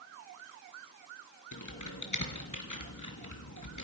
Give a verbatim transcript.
(no speech)